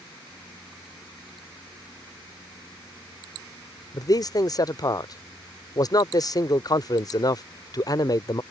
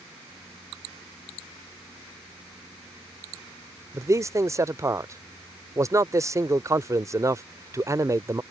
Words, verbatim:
But these things set apart, was not this single confidence enough to animate them